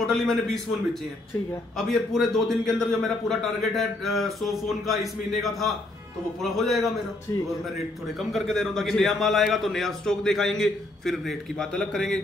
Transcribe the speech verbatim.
Totally मैंने बीस phone बेचे हैं। ठीक है, अब ये पूरे दो दिन के अंदर जो मेरा पूरा टारगेट है सौ फोन का इस महीने का था तो वो पूरा हो जाएगा मेरा। और मैं रेट थोड़े कम करके दे रहा हूँ ताकि नया माल आएगा तो नया स्टॉक दिखाएंगे, फिर रेट की बात अलग करेंगे।